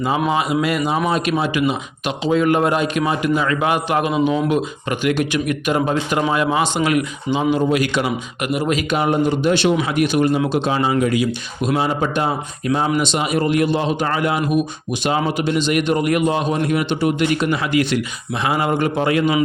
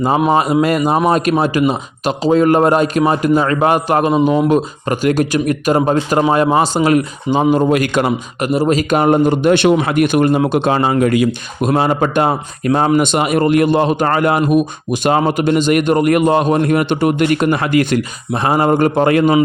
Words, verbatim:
നാം നമ്മെ നാമാക്കി മാറ്റുന്ന തഖ്വയുള്ളവരാക്കി മാറ്റുന്ന ഇബാദത്താകുന്ന നോമ്പ് പ്രത്യേകിച്ചും ഇത്തരം പവിത്രമായ മാസങ്ങളിൽ നാം നിർവഹിക്കണം. നിർവഹിക്കാനുള്ള നിർദ്ദേശവും ഹദീസുകളിൽ നമുക്ക് കാണാൻ കഴിയും. ബഹുമാനപ്പെട്ട ഇമാം നസാഇ റളിയല്ലാഹു തആല അൻഹു ഉസാമത്ത് ബിൻ സയ്യിദ് റളിയല്ലാഹു അൻഹുവിനെ തൊട്ട് ഉദ്ധരിക്കുന്ന ഹദീസിൽ മഹാനവർകൾ പറയുന്നുണ്ട്,